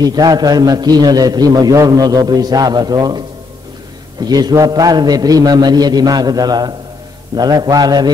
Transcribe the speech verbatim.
Citato al mattino del primo giorno dopo il sabato, Gesù apparve prima a Maria di Magdala, dalla quale aveva